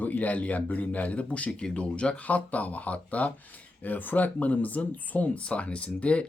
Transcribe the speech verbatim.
İlerleyen bölümlerde de bu şekilde olacak. Hatta ve hatta e, fragmanımızın son sahnesinde